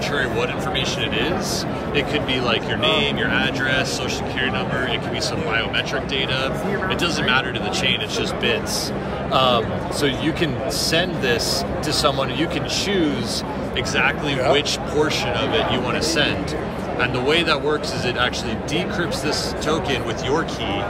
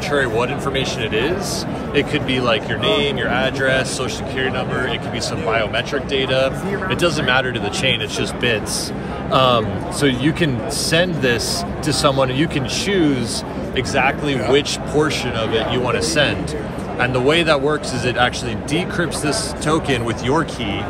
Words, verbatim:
What information it is. It could be like your name, your address, social security number. It could be some biometric data. It doesn't matter to the chain. It's just bits. Um, so you can send this to someone. You can choose exactly which portion of it you want to send. And the way that works is it actually decrypts this token with your key,